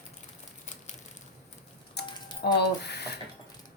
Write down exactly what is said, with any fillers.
Of.